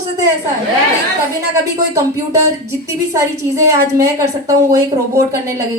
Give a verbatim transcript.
ऐसा है कभी ना कभी कोई कंप्यूटर जितनी भी सारी चीजें आज मैं कर सकता हूँ वो एक रोबोट करने लगेगा।